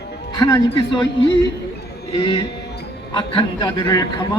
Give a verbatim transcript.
하나님께서 이, 이 악한 자들을 가만